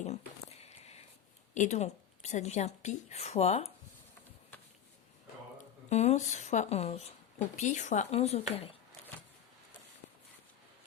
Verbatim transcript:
Et donc, ça devient pi fois onze fois onze, ou pi fois onze au carré.